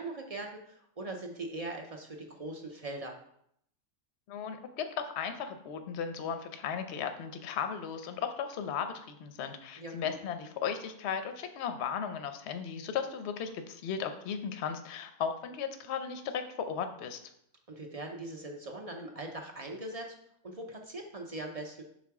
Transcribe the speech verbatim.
kleinere Gärten oder sind die eher etwas für die großen Felder? Nun, es gibt auch einfache Bodensensoren für kleine Gärten, die kabellos und oft auch solarbetrieben sind. Ja, Sie gut. messen dann die Feuchtigkeit und schicken auch Warnungen aufs Handy, sodass du wirklich gezielt auch gießen kannst, auch wenn du jetzt gerade nicht direkt vor Ort bist. Und wie werden diese Sensoren dann im Alltag eingesetzt und wo platziert man sie am besten?